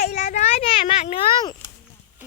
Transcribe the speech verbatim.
อีละน้อยแน่มากนึง